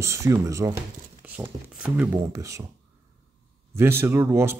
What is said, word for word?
Os filmes, ó. Só filme bom, pessoal. Vencedor do Oscar